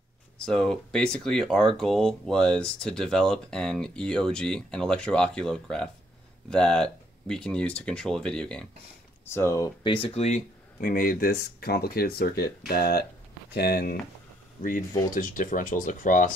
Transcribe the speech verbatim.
So basically our goal was to develop an E O G, an electrooculograph, that we can use to control a video game. So basically we made this complicated circuit that can read voltage differentials across